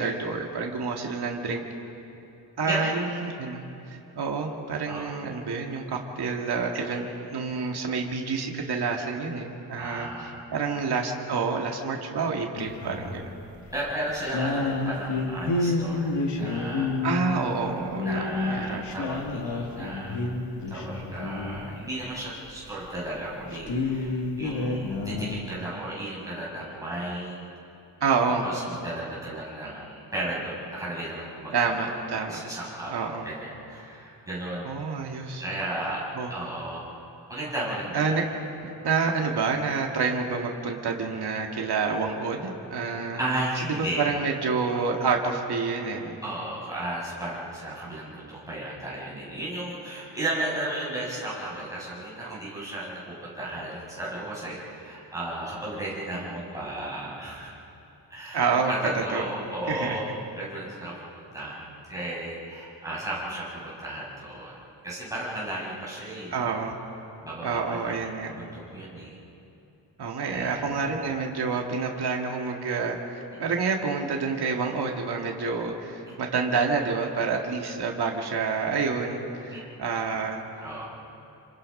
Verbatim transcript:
Start or parang gumawa sila ng drink. Ah, Gano'n? yung ano oo, Oo. parang ano ba yun, yung cocktail, ah, event nung sa may B G C kadalasan yun, eh. Ah, Ah. parang last oo, last March ba o April, parang gano'n. Pero meron silang ano din parang ice store na Ah, oo, oo, na tama, meron siya. tawag dito, na tawag na hindi naman siya store talaga kundi yung titikim ka lang or iinom ka lang ng wine. Ah, oo. Tapos maglalagay ka lang ng pera dun, nakalagay naman kung magkano Tama, sa tama. isang cup, Oo. ganyan. Gano'n. Oh, ayos. Kaya Oh. oo, maganda, maganda. Ah, nag na ano ba, na-try mo ba magpunta dun na kila Whang-Od? Ah, Ah, kasi 'di ba hindi. parang medyo out of way yun, eh, 'no? Oo, ah, sa parang sa kabilang bundok pa yata yun, eh. Yun yung ilang be alam mo ilang beses na ako nakapunta kaso hindi na hindi ko siya napupuntahan. Sabi ko kasi, ah, kapag ready na ako magpa Oo, magpa-totoo. magpa-totoo, oo, kaya dun na ako pupunta. Eh, ah, saka ko siya pupuntahan doon. Kasi parang malayo pa siya, eh. Oo. Bababa Oo, pa ng ayun nga. bundok yun, eh. Oo nga, eh. Ako nga rin, eh, medyo pinaplano kong mag, ah, parang nga pumunta dun kay Whang-Od, 'di ba, medyo matanda na, 'di ba, para at least, ah, bago siya ayun, Mm. ah Oo.